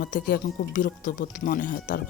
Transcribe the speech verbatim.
আমার থেকে এখন খুব বিরক্ত বোধ মনে হয়। তার